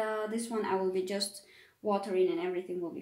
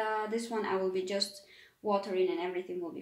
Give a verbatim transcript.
Uh, this one I will be just watering and everything will be